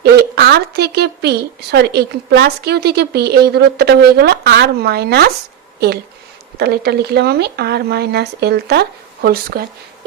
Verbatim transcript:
এই আর থেকে P sorry এই প্লাস কিউ থেকে পি এই দূরত্বটা হয়ে গেল আর মাইনাস এল। তাহলে এটা লিখলাম আমি আর মাইনাস এল তার হোল স্কোয়ার